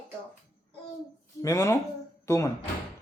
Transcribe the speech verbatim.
मी म्हणू तू म्हण.